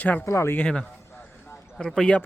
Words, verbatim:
ਛੱਲ ਭਲਾ ਲਈ ਕਿਸੇ ਨਾਲ ਰੁਪਈਆ